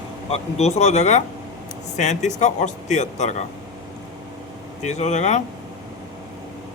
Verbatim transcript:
और दूसरा हो जाएगा सैंतीस का और तिहत्तर का। तीसरा हो जाएगा